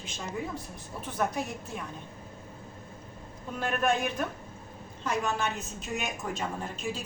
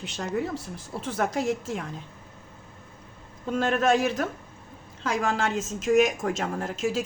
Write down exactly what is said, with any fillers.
Arkadaşlar görüyor musunuz? otuz dakika yetti yani. Bunları da ayırdım. Hayvanlar yesin. Köye koyacağım bunları. Köyde